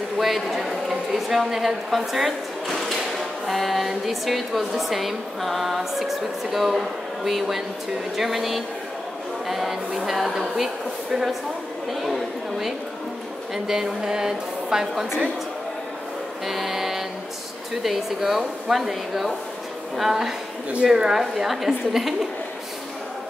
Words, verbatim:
Way the Germans came to Israel and they had a concert, and this year it was the same. Uh, six weeks ago we went to Germany and we had a week of rehearsal, a week, and then we had five concerts. And two days ago, one day ago, uh, you arrived, yeah, yesterday.